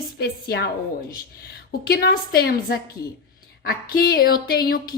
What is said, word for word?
especial hoje. O que nós temos aqui? Aqui eu tenho que